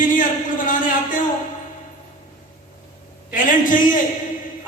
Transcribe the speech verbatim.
Engineer पुल बनाने आते हो, टैलेंट चाहिए।